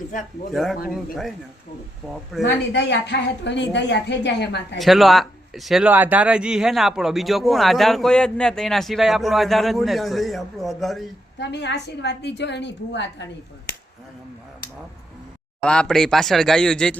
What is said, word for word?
છેલ્લો છેલ્લો આધાર જ હે ને આપણો, બીજો કોણ આધાર કોઈ જ ને, એના સિવાય આપણો આધાર જ ને. તમે આશીર્વાદ દીજો એની ભૂવા તાણી પર. આપણે પાછળ ગાયું જેટલી